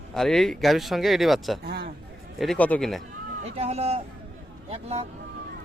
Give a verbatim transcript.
আর এই গাভীর সঙ্গে এটি বাচ্চা? হ্যাঁ। এটি কত কিনে? এটা হলো এক লাখ